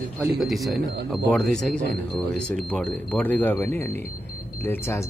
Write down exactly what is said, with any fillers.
अलिकति छ हैन, अब बढ्दै छ कि छैन? हो यसरी बढ्दै बढ्दै गयो भने अनि ले चार्ज